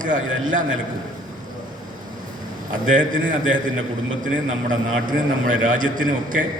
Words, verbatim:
ഇതെല്ലാം നിലക്കും. അദ്ദേഹത്തിന്, അദ്ദേഹത്തിൻ്റെ കുടുംബത്തിന്, നമ്മുടെ നാട്ടിനും നമ്മുടെ രാജ്യത്തിനും ഒക്കെ